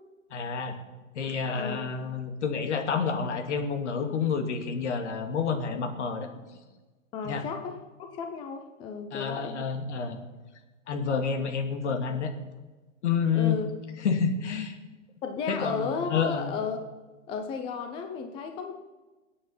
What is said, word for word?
À, thì, Ừm. ờ, tôi nghĩ là tóm gọn lại theo ngôn ngữ của người Việt hiện giờ là mối quan hệ mập mờ đó, Ờ, nha. sát ấy, sát sát nhau ấy, ừ, kiểu Ờ, vậy. ờ, ờ, anh vờn em và em cũng vờn anh đó. Ừm. Ừ. Thật ra Thế còn ở ờ, ờ. ở ở Sài Gòn á, mình thấy có